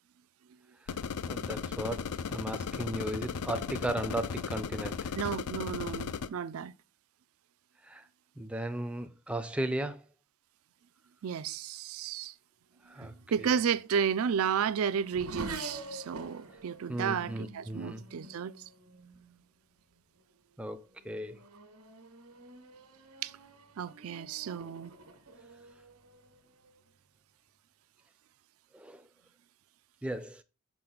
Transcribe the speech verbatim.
That's what I'm asking you. Is it Arctic or Antarctic continent? No, no, no, not that. Then Australia? Yes. Because Okay. it, uh, you know, large arid regions. So due to that, it has most Mm-hmm. deserts. Okay. Okay, so Yes.